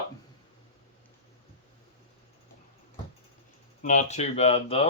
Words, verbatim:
Not too bad though.